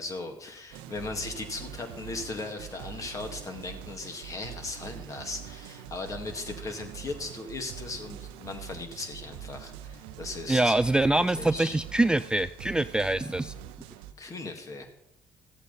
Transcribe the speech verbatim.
Also, wenn man sich die Zutatenliste da öfter anschaut, dann denkt man sich, hä, was soll denn das? Aber damit es dir präsentiert, du isst es und man verliebt sich einfach. Das ist ja, also der Name ist tatsächlich Künefe. Künefe heißt es. Künefe?